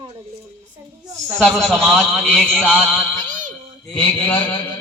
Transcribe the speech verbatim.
सब समाज एक साथ देखकर